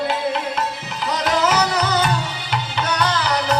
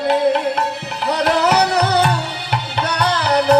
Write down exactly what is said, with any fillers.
হারানো